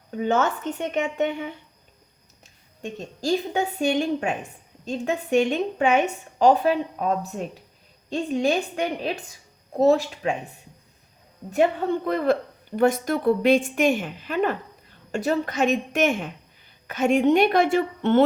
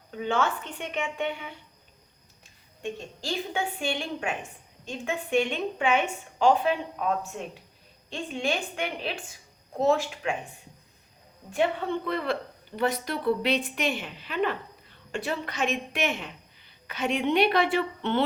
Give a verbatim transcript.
Loss किसे कहते हैं? देखिए, if the selling price if the selling price of an object is less than it's cost price, जब हम कोई वस्तु को बेचते हैं, है ना, और जो हम खरीदते हैं, खरीदने का जो मूल्य